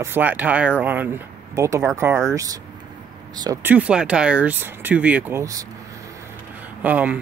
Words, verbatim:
a flat tire on both of our cars. So two flat tires, two vehicles. Um,